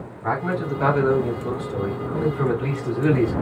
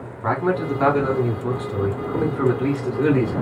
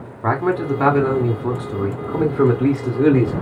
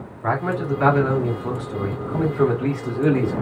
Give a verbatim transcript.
Fragment of the Babylonian folk story, coming from at least as early as